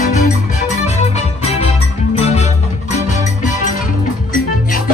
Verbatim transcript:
(no speech)